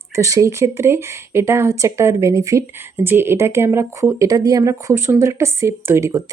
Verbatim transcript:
তো সেই ক্ষেত্রে এটা হচ্ছে একটা বেনিফিট যে এটাকে আমরা খুব এটা দিয়ে আমরা খুব সুন্দর একটা শেপ তৈরি করতে